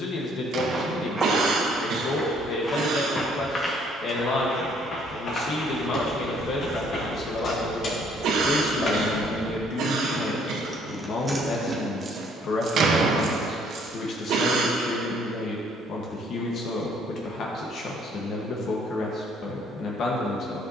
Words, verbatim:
Brazilians did what Keane did. They scored. They defended their front press. They enlarged it. And you see them marching in the first bracket in the last couple of games. This is going to be a huge chance, a moment at sea for restoration attempts to which the sense of achievement invaded onto the human soil which perhaps its shots had never before caressed, owned, and abandoned themselves.